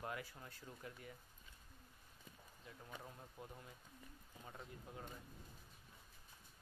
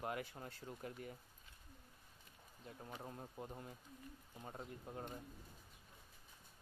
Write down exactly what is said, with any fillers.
बारिश होना शुरू कर दिया है। टमाटरों में पौधों में टमाटर भी पकड़ रहे हैं।